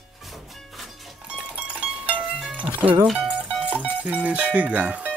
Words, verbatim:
Αυτό εδώ είναι η σφίγγα.